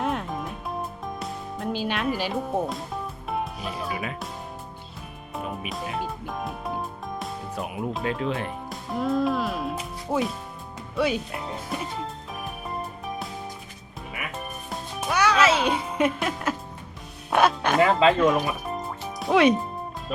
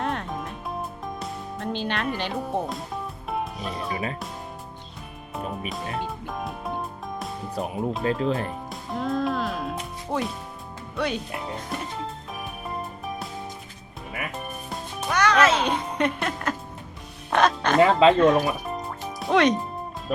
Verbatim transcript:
อ่าเห็นไหมมันมีน้ำอยู่ในลูกโป่งนี่ดูนะลองบิดนะบิดบิดบิดบิดมีสองลูกได้ด้วยอืมอุ้ยอุ้ยนะว้ายนะบายโยลงมาอุ้ย